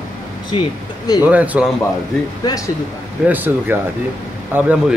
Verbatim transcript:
Sì, vedi. Lorenzo Lambaldi, P S Ducati. P S Ducati. Abbiamo